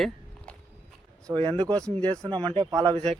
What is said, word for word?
so ఎందుకోసం చేస్తున్నామంటే పాలాభిషేకం